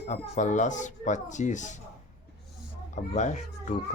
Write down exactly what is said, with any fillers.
अब प्लस पच्चीस अब बाय टू